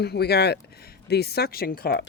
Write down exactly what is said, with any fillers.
We got these suction cups.